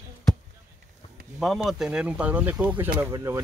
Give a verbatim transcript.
Vamos a tener un padrón de juego que ya lo, lo